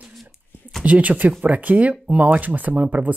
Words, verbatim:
Gente, eu fico por aqui. Uma ótima semana para vocês.